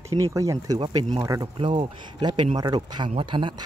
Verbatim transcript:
ที่นี่ก็ยังถือว่าเป็นมรดกโลกและเป็นมรดกทางวัฒนธรรม